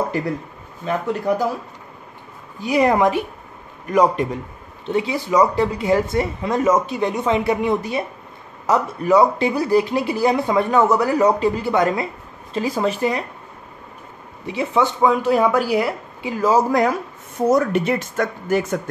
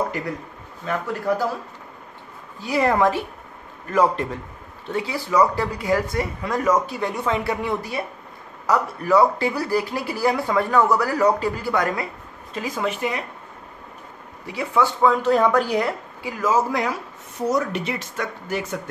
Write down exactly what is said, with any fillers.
Log table मैं आपको दिखाता हूँ। ये है हमारी लॉग टेबल। तो देखिए इस लॉग टेबल की हेल्प से हमें लॉग की वैल्यू फाइंड करनी होती है। अब लॉग टेबल देखने के लिए हमें समझना होगा पहले लॉग टेबल के बारे में। चलिए समझते हैं। देखिए फर्स्ट पॉइंट तो यहाँ पर ये है कि लॉग में हम फोर डिजिट्स तक देख सकते हैं।